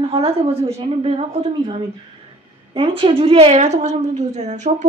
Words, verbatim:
حالت بازی باشه. یعنی به من خودتون میفهمید یعنی چه جوریه. من تو باشم توضیح بدم. شما